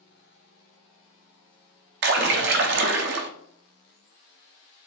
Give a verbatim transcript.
(no speech)